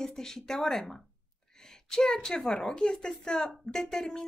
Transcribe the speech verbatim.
este și teorema. Ceea ce vă rog este să determinați